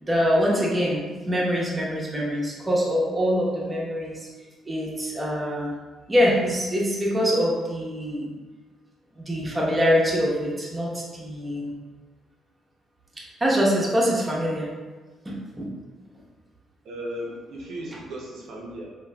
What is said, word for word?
The once again, memories, memories, memories. Because of all of the memories, it's uh yeah, it's, it's because of the the familiarity of it, not the that's just it, because it's familiar. Um, you feel it's because it's familiar.